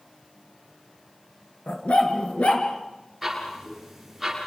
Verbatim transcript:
(no speech)